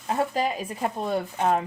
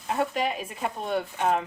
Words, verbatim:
I hope that is a couple of um,